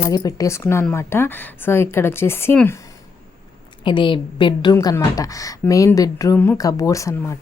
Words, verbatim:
అలాగే పెట్టేసుకున్నాను అనమాట. సో ఇక్కడ వచ్చేసి ఇది బెడ్రూమ్కి అనమాట, మెయిన్ బెడ్రూమ్ కబోర్డ్స్ అనమాట.